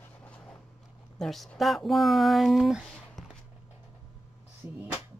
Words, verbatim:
There's that one. Let's see,